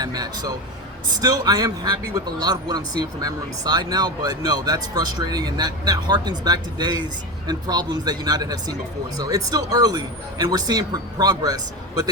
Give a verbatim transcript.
match. So still, I am happy with a lot of what I'm seeing from Emeram's side now, but no, that's frustrating, and that, that harkens back to days and problems that United have seen before. So it's still early, and we're seeing pro progress, but they